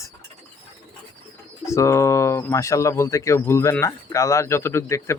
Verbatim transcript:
so মাশাআল্লাহ বলতে কেউ ভুলবেন না, কালার যতটুকু দেখতে